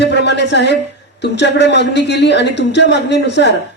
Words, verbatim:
प्रमाणे साहेब तुमच्याकडे मागणी केली आणि तुमच्या मागणीनुसार